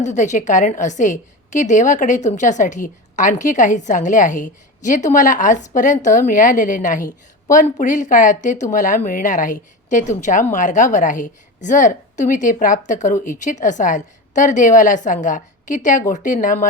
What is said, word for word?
परंतु त्याचे कारण असे की देवाकडे तुमच्यासाठी आणखी काही चांगले आहे जे तुम्हाला आजपर्यंत मिळालेले नाही, पण पुढील काळात ते तुम्हाला मिळणार आहे. ते तुमच्या मार्गावर आहे. जर तुम्ही ते प्राप्त करू इच्छित असाल तर देवाला सांगा की त्या गोष्टींना